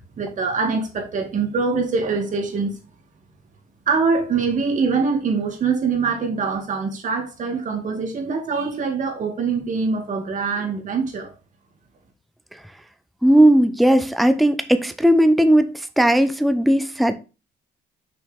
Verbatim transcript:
with uh, unexpected improvisations, or maybe even an emotional cinematic down soundtrack style composition that sounds like the opening theme of a grand adventure. Oh, yes, I think experimenting with styles would be such